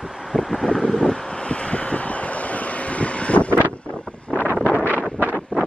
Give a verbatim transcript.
(no speech)